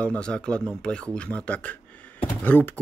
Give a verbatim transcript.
Na základnom plechu už má tak hrúbku